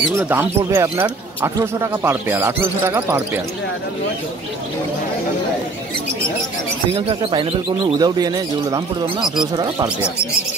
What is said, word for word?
এগুলো দাম পড়বে আপনার আঠারোশো টাকা পার পেয়ার, আঠারোশো টাকা per pair. Single factor pineapple corn without DNA যেগুলো দাম পড়বে আপনার আঠারোশো টাকা পার পেয়ার।